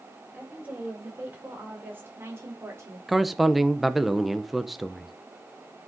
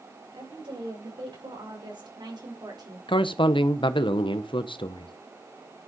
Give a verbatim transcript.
Opened in late fateful August nineteen fourteen. Corresponding Babylonian flood story.